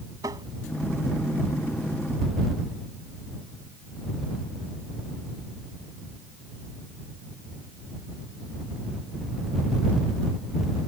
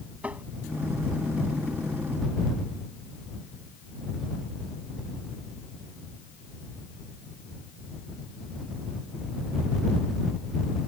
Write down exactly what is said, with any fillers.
(no speech)